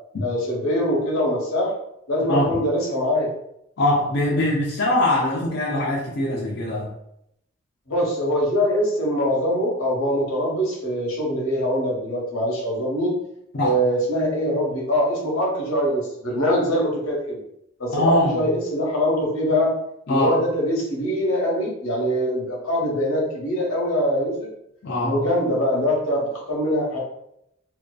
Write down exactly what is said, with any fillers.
سيرفير وكده ومساح لازم اكون اه دارسها معايا. اه ب- ب- بتشتغل على لغة كده حاجات كتيرة زي كده. بص، هو الجي اي اس معظمه او هو متربص في شغل ايه، هقول لك دلوقتي معلش اعذرني. اه آه اسمها ايه يا ربي، اه اسمه ارك جي اي اس، برنامج زي الاوتوكاد كده. بس ارك جي اه اي اس ده حلاوته في ايه بقى؟ ان هو اه داتابيس كبيره قوي، يعني قاعده بيانات كبيره قوي يا يوسف، اه وجامده بقى اللي هو بت- بتختار منها